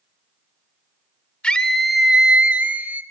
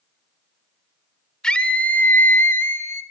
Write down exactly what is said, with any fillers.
(no speech)